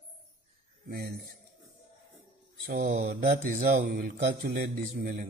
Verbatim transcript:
males. So that is how we will calculate this mailing.